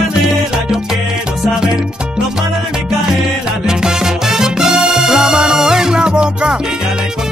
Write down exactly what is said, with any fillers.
Micaela, yo quiero saber los males de Micaela. Le dijo el doctor, la mano en la boca.